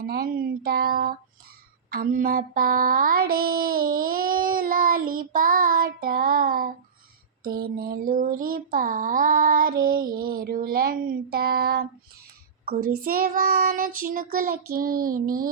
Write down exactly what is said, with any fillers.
నంట అమ్మ పాడే లాలి పాట తెనెలూరి పారే ఏరులంట కురిసేవాన చినుకులకి నీ